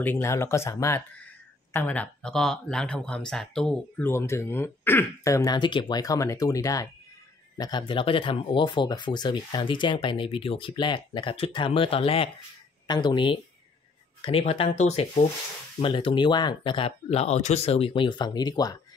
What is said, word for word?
ลิงก์แล้วเราก็สามารถตั้งระดับแล้วก็ล้างทำความสะอาดตู้รวมถึง เติมน้ำที่เก็บไว้เข้ามาในตู้นี้ได้นะครับเดี๋ยวเราก็จะทำ overflow แบบ full service ตามที่แจ้งไปในวิดีโอคลิปแรกนะครับชุด timer ตอนแรกตั้งตรงนี้คราวนี้พอตั้งตู้เสร็จปุ๊บมันเหลือตรงนี้ว่างนะครับเราเอาชุด service มาอยู่ฝั่งนี้ดีกว่า